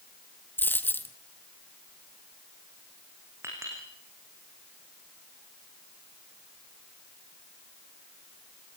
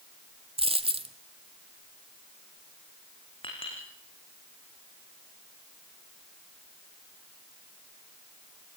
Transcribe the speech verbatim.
(no speech)